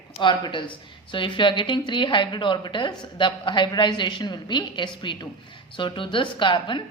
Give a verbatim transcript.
orbitals. So if you are getting three hybrid orbitals, the hybridization will be s p two. So to this carbon